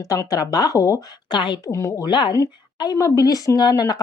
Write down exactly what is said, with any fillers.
tang trabaho kahit umuulan ay mabilis nga na